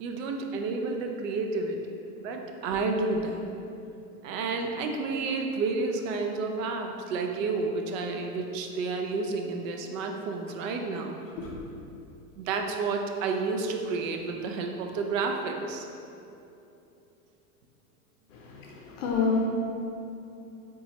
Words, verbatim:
You don't enable the creativity, but I do that. And I create various kinds of apps like you, which I which they are using in their smartphones right now. That's what I used to create with the help of the graphics.